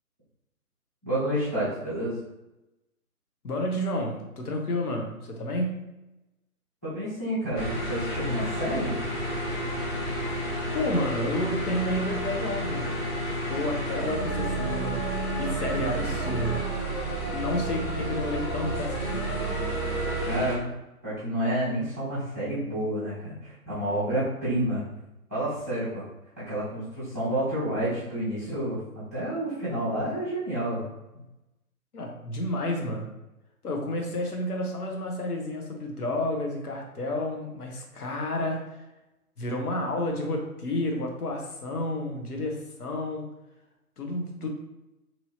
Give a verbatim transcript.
Boa noite, Thales, beleza? Boa noite, João. Tô tranquilo, mano. Você tá bem? Tô bem sim, cara. Você assistiu uma série? Pô, mano, eu terminei de ver ontem. Tô até da possessão, mano. Que série absurda. Não sei por que que eu demorei tanto pra assistir. Cara, pior que não é nem só uma série boa, né, cara? É uma obra-prima. Fala sério, mano. Aquela construção do Walter White, do início até o final lá, é genial. Não, demais, mano. Pô, eu comecei achando que era só mais uma sériezinha sobre drogas e cartel, mas, cara, virou uma aula de roteiro, atuação, direção, tudo, tudo.